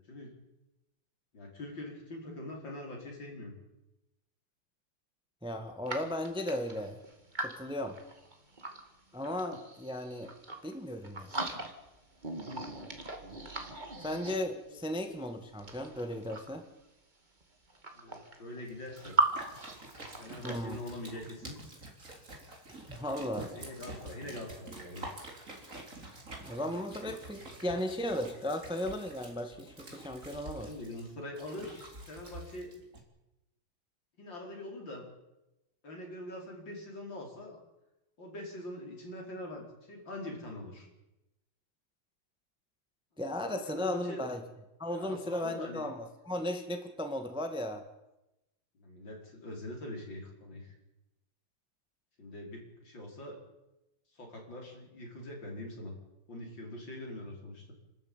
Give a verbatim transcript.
Çünkü ya Türkiye'deki tüm takımlar Fenerbahçe'yi sevmiyor. Ya o da bence de öyle. Katılıyorum. Ama yani bilmiyorum ya. Sence seneye kim olur şampiyon böyle giderse? Böyle giderse Fenerbahçe'nin hmm. olamayacağı kesin. Valla. Yine Galatasaray. O zaman Galatasaray yani şey alır. Galatasaray alır yani başka hiçbir şey şampiyon olamaz. Galatasaray alır. Fenerbahçe yine arada bir olur da örnek veriyorum Galatasaray beş sezonda olsa o beş sezonun içinden Fenerbahçe anca bir tane olur. Ya ara sıra alır belki. Ama uzun bir süre bence de almaz. Ama ne, ne kutlama olur var ya. Millet özledi tabii şeyi kutlamayı. Şimdi bir şey olsa sokaklar yıkılacak ben diyeyim sana. on iki yıldır şey dönüyorlar sonuçta.